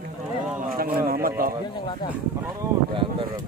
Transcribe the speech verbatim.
Sang Muhammad toh.